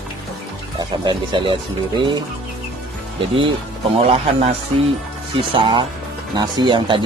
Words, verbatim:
Nah, sampai bisa lihat sendiri. Jadi pengolahan nasi sisa nasi yang tadi